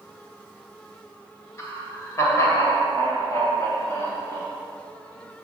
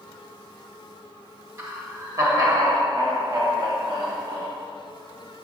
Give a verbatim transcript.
(no speech)